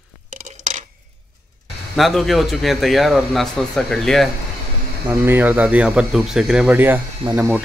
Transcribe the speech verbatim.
नहा धो के हो चुके हैं तैयार और नाश्ता वास्ता कर लिया है। मम्मी और दादी यहाँ पर धूप सेक रहे हैं बढ़िया। मैंने मोटर